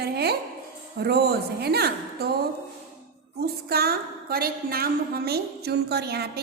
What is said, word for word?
है रोज, है ना। तो उसका करेक्ट नाम हमें चुनकर यहाँ पे